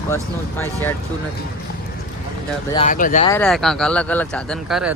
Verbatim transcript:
બસનું કાંઈ સેટ થયું નથી. બધા આગળ જાય રહ્યા કાંક અલગ અલગ સાધન કરે